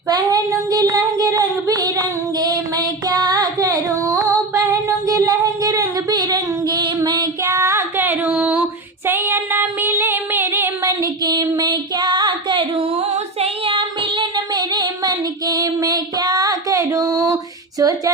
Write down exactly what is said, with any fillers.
पहनूंगी लहंगे रंग बिरंगे मैं क्या करूं, पहनूंगी लहंगे रंग बिरंगे मैं क्या करूं, सैया ना मिले मेरे मन के मैं क्या करूं, सैया मिले न मेरे मन के मैं क्या करूं। सोचा